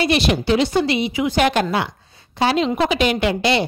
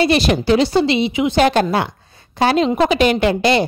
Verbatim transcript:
తెలుస్తుంది ఈ చూశాకన్నా. కానీ ఇంకొకటి ఏంటంటే